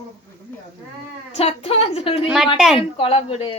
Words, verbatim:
சத்தமா சொல்லு. மட்டன் குழம்பு.